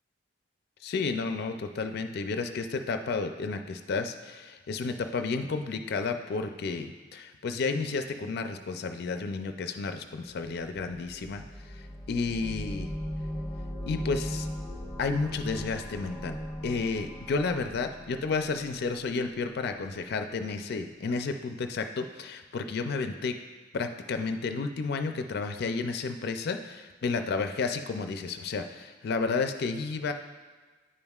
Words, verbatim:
Sí, no, no, totalmente. Y vieras que esta etapa do- en la que estás es una etapa bien complicada porque pues ya iniciaste con una responsabilidad de un niño que es una responsabilidad grandísima y, y pues hay mucho desgaste mental. Eh, yo la verdad, yo te voy a ser sincero, soy el peor para aconsejarte en ese, en ese punto exacto, porque yo me aventé prácticamente el último año que trabajé ahí en esa empresa, me la trabajé así como dices, o sea, la verdad es que iba